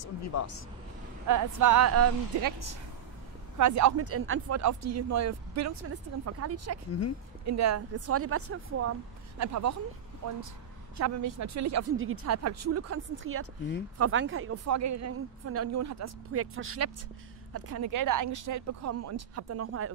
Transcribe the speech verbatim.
Und wie war's? Äh, es war ähm, direkt quasi auch mit in Antwort auf die neue Bildungsministerin von Karliczek mhm. in der Ressortdebatte vor ein paar Wochen. Und ich habe mich natürlich auf den Digitalpakt Schule konzentriert. Mhm. Frau Wanka, ihre Vorgängerin von der Union, hat das Projekt verschleppt, hat keine Gelder eingestellt bekommen und habe dann nochmal